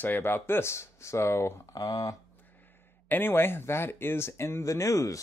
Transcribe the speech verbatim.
say about this. So, uh, anyway, that is in the news.